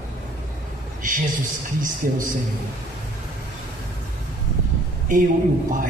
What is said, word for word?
Jesus Cristo é o Senhor. Eu e o Pai